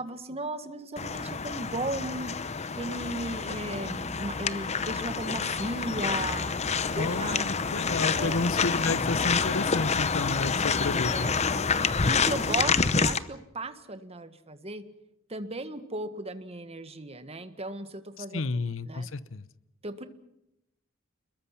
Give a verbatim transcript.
assim, nossa, mas o sabonete é tão bom, ele, é, ele fez uma coisa macia. Ela pegou uns feedbacks assim interessantes, então, né, desse produto. O que eu gosto, eu acho que eu passo ali na hora de fazer também um pouco da minha energia, né? Então, se eu tô fazendo, Sim, com né? certeza. Então, por